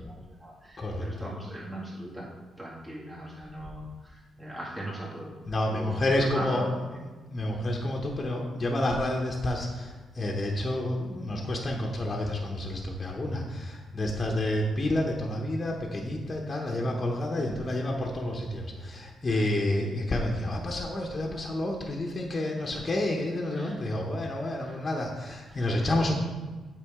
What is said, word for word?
Correcto. Estamos en absoluta tranquilidad, o sea, no, eh, ajenos a todo. No, mi mujer es como, mi mujer es como tú, pero lleva la radio de estas, eh, de hecho nos cuesta encontrar a veces cuando se le estropea alguna, de estas de pila de toda la vida, pequeñita y tal, la lleva colgada y entonces la lleva por todos los sitios. Y, y cada vez decía, ha pasado esto, ya ha pasado lo otro, y dicen que no sé qué, y que dicen no sé cuánto. Y digo, bueno, bueno, pues nada. Y nos echamos un